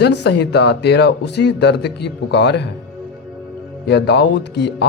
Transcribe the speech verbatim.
जन संहिता तेरा उसी दर्द की पुकार है, यह दाऊद की